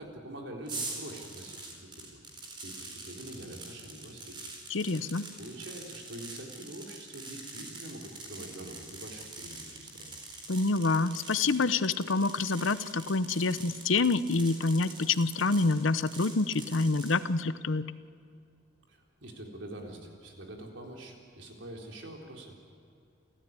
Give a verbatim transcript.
Как-то помогали людям проще достичь эффективного отношения властей. Интересно. Получается, что инициатива общества действительно могут открывать дорогу для больших переменных. Поняла. Спасибо большое, что помог разобраться в такой интересной теме и понять, почему страны иногда сотрудничают, а иногда конфликтуют. Не стоит благодарности. Всегда готов помочь. Если появятся еще вопросы,